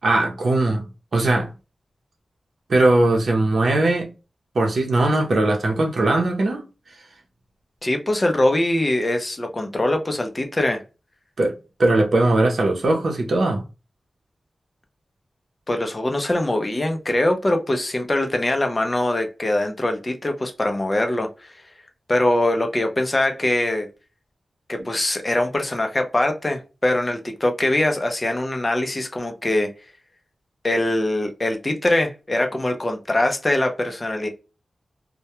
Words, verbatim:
Ah, ¿cómo? O sea, pero se mueve por sí. No, no, pero la están controlando, ¿qué no? Sí, pues el Robby es, lo controla pues al títere. Pero, pero le puede mover hasta los ojos y todo. Pues los ojos no se le movían, creo, pero pues siempre le tenía la mano de que adentro del títere pues para moverlo. Pero lo que yo pensaba que, que pues era un personaje aparte, pero en el TikTok que vi ha- hacían un análisis como que el, el títere era como el contraste de la personalidad